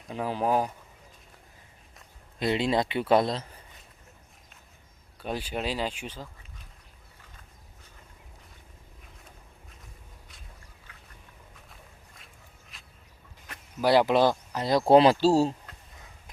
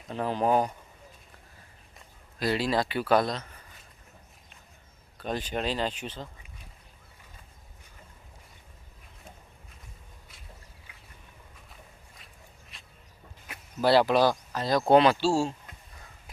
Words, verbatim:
અને આમાં ભેળી નાખ્યું કાલે કાલ ચડાઈ નાખ્યું છે. ભાઈ આપણે આજે કોમ હતું